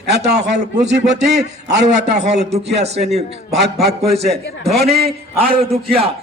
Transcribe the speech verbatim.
এটা হল পুঁজিপতি আৰু এটা হল দুখীয়া শ্ৰেণীৰ ভাগ ভাগ কৰিছে ধনী আৰু দুখীয়া